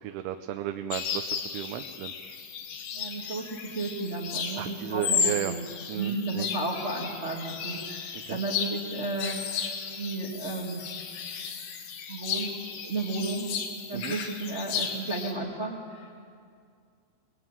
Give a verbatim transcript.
Vampire dort sein, oder wie meinst du, was für Vampire meinst du denn? Ja, die Social Security Number. Ach, diese, ja, ja. Mhm. Das muss man auch beantragen. Okay. Wenn man nicht äh, die, ähm, Wohn eine Wohnung, dann mhm. ist es gleich am Anfang.